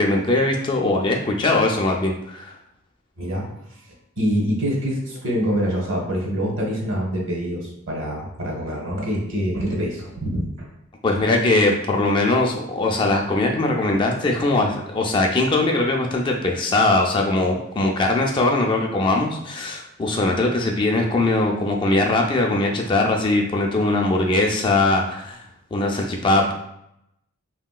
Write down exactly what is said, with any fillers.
nunca había visto o había escuchado eso más bien. Mira. ¿Y, y qué, qué suelen comer allá? O sea, por ejemplo, vos tenés una de pedidos para, para comer, ¿no? ¿Qué, qué, qué te pedís? Pues mira que por lo menos, o sea, las comidas que me recomendaste es como, bast- o sea, aquí en Colombia creo que es bastante pesada, o sea, como, como carne hasta ahora no creo que comamos. Usualmente lo que se piden es comida- como comida rápida, comida chatarra, así ponerte una hamburguesa, una salchipapa